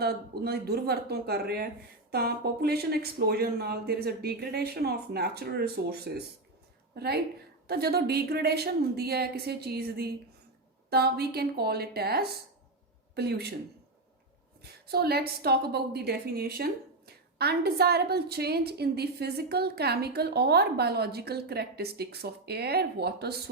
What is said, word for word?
ਉਹਨਾਂ ਦੀ ਦੁਰਵਰਤੋਂ ਕਰ ਰਿਹਾ ਹੈ ਤਾਂ ਪੋਪੂਲੇਸ਼ਨ ਐਕਸਪਲੋਜਨ ਨਾਲ there is a ਡੀਗ੍ਰੇਡੇਸ਼ਨ of natural resources, right. ਤਾਂ ਜਦੋਂ ਡੀਗ੍ਰੇਡੇਸ਼ਨ ਹੁੰਦੀ ਹੈ ਕਿਸੇ ਚੀਜ਼ ਦੀ ਤਾਂ ਵੀ can call it as pollution. So let's talk about the definition. Undesirable change in the physical, chemical or biological characteristics of air, water,